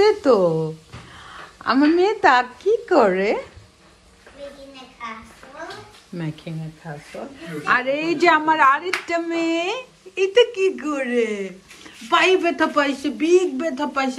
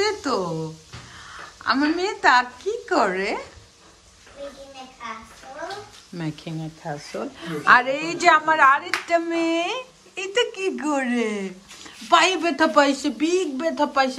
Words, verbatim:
তো আমার মেয়ে তা কি করে মেকিনা কাসল আর এই যে আমার আরেকটা মেয়ে এটা কি করে পায়ে ব্যথা পাইছে বিগ ব্যথা পাইছে